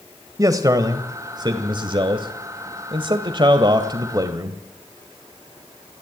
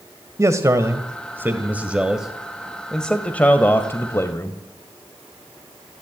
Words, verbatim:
"Yes, darling," said Missus Ellis, and sent the child off to the playroom.